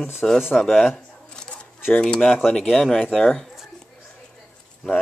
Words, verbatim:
So that's not bad. Jeremy Maclin again right there.